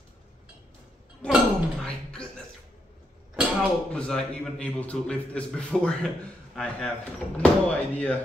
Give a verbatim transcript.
Oh my goodness. How was I even able to lift this before? I have no idea.